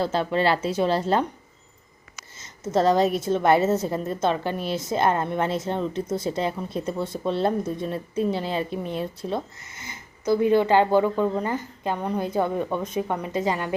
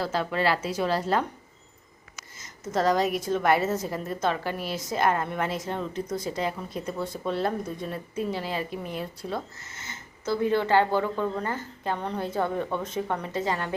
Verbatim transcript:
তারপরে রাতেই চলে আসলাম। তো দাদাভাই গেছিলো বাইরে, তো সেখান থেকে তরকা নিয়ে এসে আর আমি বানিয়েছিলাম রুটি, তো সেটা এখন খেতে বসে পড়লাম। দুজনে তিনজনে আর কি মেয়ে ছিল। তো ভিডিওটা আর বড় করব না, কেমন হয়েছে অবশ্যই কমেন্টে জানাবে।